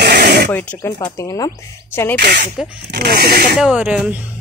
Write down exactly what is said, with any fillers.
போயிட்டுருக்குன்னு பார்த்தீங்கன்னா சென்னை போயிட்டுருக்கு. கிட்டத்தட்ட ஒரு